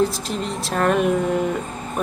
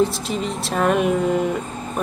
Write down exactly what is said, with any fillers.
H T V channel